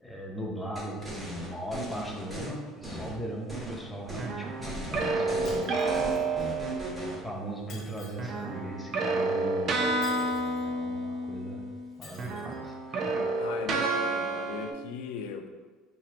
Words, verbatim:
é, nublado com uma hora embaixo da lua, só o verão que o pessoal realmente é famoso por trazer essa alegria, esse calor, uma coisa maravilhosa. Ah, é, aqui